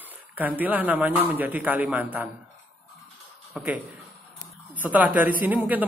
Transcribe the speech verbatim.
gantilah namanya menjadi Kalimantan. Oke, setelah dari sini mungkin